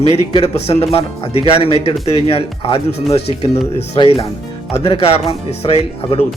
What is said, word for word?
അമേരിക്കയുടെ പ്രസിഡന്റുമാർ അധികാരം ഏറ്റെടുത്തു കഴിഞ്ഞാൽ ആദ്യം സന്ദർശിക്കുന്നത് ഇസ്രായേലാണ്. അതിന് കാരണം ഇസ്രായേൽ അവരുടെ